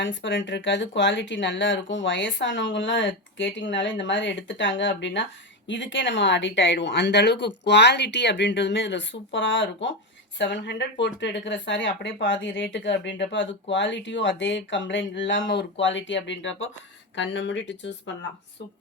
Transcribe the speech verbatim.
Transparent இருக்காது, quality நல்லா இருக்கும். வயசானவங்கலாம் கேட்டிங்கனாலே இந்த மாதிரி எடுத்துட்டாங்க அப்படின்னா இதுக்கே நம்ம அடிக்ட் ஆகிடுவோம். அந்த அளவுக்கு குவாலிட்டி அப்படின்றதுமே இதில் சூப்பராக இருக்கும். செவன் ஹண்ட்ரட் போட்டு எடுக்கிற சாரி அப்படியே பாதி ரேட்டுக்கு அப்படின்றப்போ அது குவாலிட்டியும் அதே கம்ப்ளைண்ட் இல்லாமல் ஒரு குவாலிட்டி அப்படின்றப்போ கண்ணை மூடிட்டு சூஸ் பண்ணலாம். சூப்பர்.